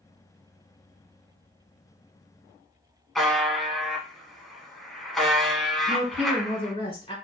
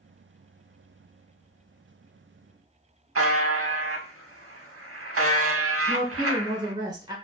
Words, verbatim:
No pain, no the rest.